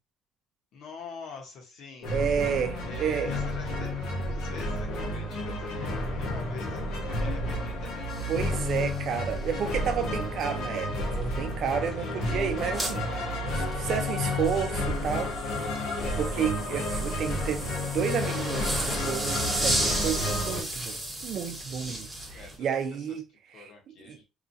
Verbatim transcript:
Nossa, sim. É, É, é, essa, essa, às vezes é compreensível também, porque uma vez eu me arrependi também. pois é, cara. É porque tava bem caro na época. Tava bem caro, eu não podia ir, mas assim, se fizesse um esforço e tal. Porque eu, eu tenho teve dois amigos meus que foram, foi muito bom. Muito bom mesmo. É, E todas essas aí. que foram aqui, a E, gente.